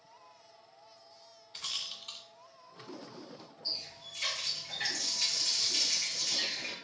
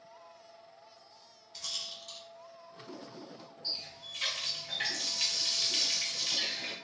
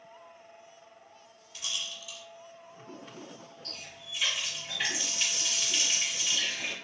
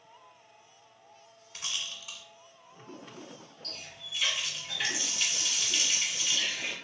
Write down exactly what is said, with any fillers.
(no speech)